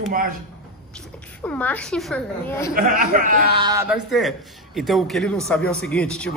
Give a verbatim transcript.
Filmagem. Que filmagem, mano? Ah, deve ter. Então o que ele não sabe é o seguinte, tipo,